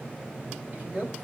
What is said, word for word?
Go.